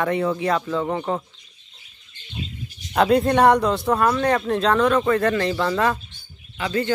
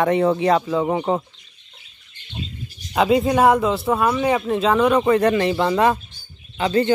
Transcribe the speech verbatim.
आ रही होगी आप लोगों को। अभी फ़िलहाल दोस्तों हमने अपने जानवरों को इधर नहीं बांधा। अभी जो